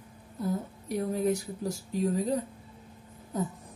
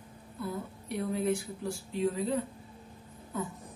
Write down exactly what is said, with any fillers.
A omega square plus B omega